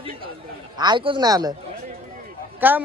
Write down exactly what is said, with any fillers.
ऐकूच नाही आलं काय